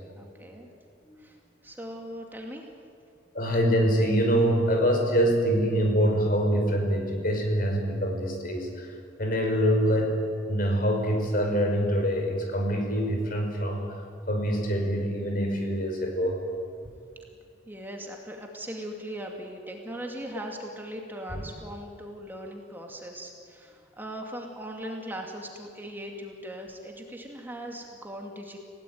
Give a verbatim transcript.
Okay. So tell me. Hi Jancy, you know, I was just thinking about how different education has become these days. When I look at you know, how kids are learning today, it's completely different from how we studied even a few years ago. Yes, ab- absolutely, Abhi. Technology has totally transformed to learning process. Uh, from online classes to A I tutors, education has gone digital.